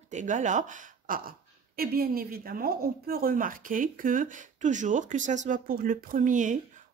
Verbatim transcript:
égal à A. Et bien évidemment, on peut remarquer que toujours, que ça soit pour le premier